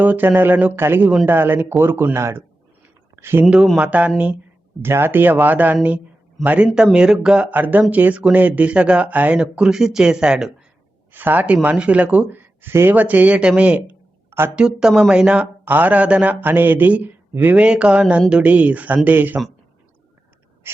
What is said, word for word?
ఆలోచనలను కలిగి ఉండాలని కోరుకున్నాడు. హిందూ మతాన్ని, జాతీయవాదాన్ని మరింత మెరుగ్గా అర్థం చేసుకునే దిశగా ఆయన కృషి చేశాడు. సాటి మనుషులకు సేవ చేయటమే అత్యుత్తమమైన ఆరాధన అనేది వివేకానందుడి సందేశం.